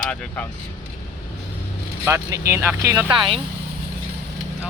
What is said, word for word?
other country. But in Aquino time,